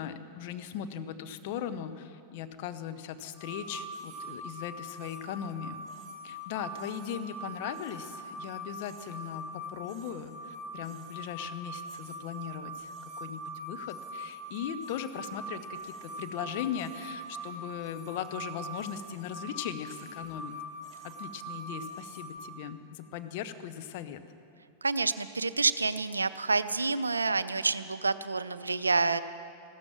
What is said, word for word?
уже не смотрим в эту сторону и отказываемся от встреч вот из-за этой своей экономии. Да, твои идеи мне понравились, я обязательно попробую прямо в ближайшем месяце запланировать какой-нибудь выход и тоже просматривать какие-то предложения, чтобы была тоже возможность и на развлечениях сэкономить. Отличная идея, спасибо тебе за поддержку и за совет. Конечно, передышки, они необходимы, они очень благотворно влияют